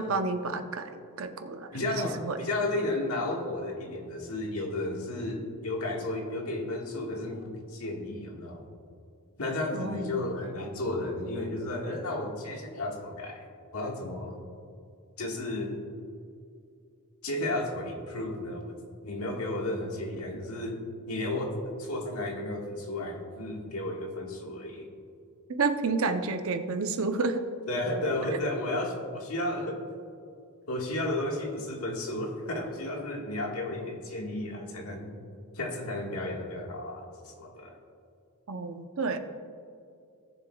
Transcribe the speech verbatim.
帮你把它改改过来。比较比较令人恼火的一点的是，有的是有改错，有给分数，可是你不给建议，有没有？那这样子你就很难做人，因为你就说，呃，那我现在想要怎么改，我要怎么，就是接下来要怎么 improve 呢？你没有给我任何建议啊，可是你连我错在哪里都没有指出来，就是给我一个分数而已。那凭感觉给分数？对对对，我要我需要我需要的东西不是分数，我需要是你要给我一点建议啊，才能下次才能表演得更好啊，什么的。哦，对。